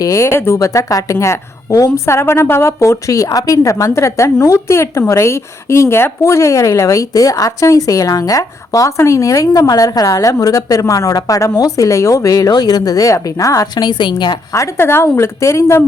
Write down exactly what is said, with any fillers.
சொல்லிக்கிட்டே தூபத்தை காட்டுங்க. ஓம் சரவண பவ போற்றி அப்படின்ற மந்திரத்தை நூற்றி எட்டு முறை இங்கே பூஜை அறையில் வைத்து அர்ச்சனை செய்யலாங்க. வாசனை நிறைந்த மலர்களால் முருகப்பெருமானோட படமோ சிலையோ வேலோ இருந்தது அப்படின்னா அர்ச்சனை செய்யுங்க. அடுத்ததாக உங்களுக்கு தெரிந்த